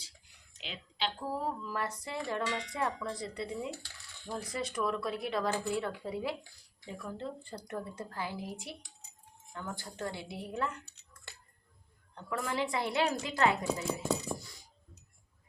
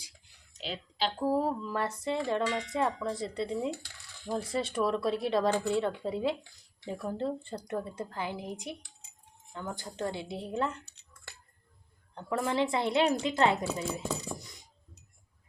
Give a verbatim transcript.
याकू मसे देढ़ मसे आप जिते दिन भलसे स्टोर करके डबार पूरी रखिपारे। देखो छतुआ केते फाइन होती आम छतुआ रेडी होगला। आपण मैंने चाहिए एमती ट्राए करें।